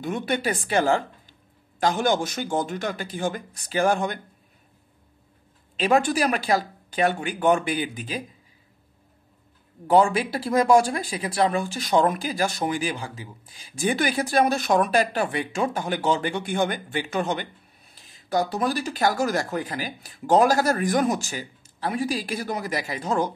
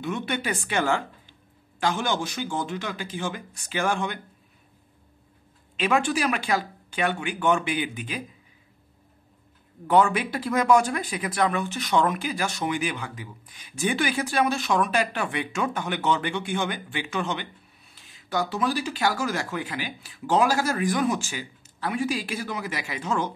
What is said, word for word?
দূরত্ব একটা স্কেলার, তাহলে অবশ্যই গড় দূরত্ব একটা কি হবে, স্কেলার হবে। এবার যদি আমরা খেয়াল খেয়াল করি গড় বেগের দিকে, গড় বেগটা কিভাবে পাওয়া যাবে, সেক্ষেত্রে আমরা হচ্ছে সরণকে যা সময় দিয়ে ভাগ দেব। যেহেতু এক্ষেত্রে আমাদের সরণটা একটা ভেক্টর, তাহলে গড় বেগও কি হবে, ভেক্টর হবে। তো তোমরা যদি একটু খেয়াল করে দেখো, এখানে গড় লেখাটার রিজন হচ্ছে, আমি যদি এই কেসে তোমাকে দেখাই, ধরো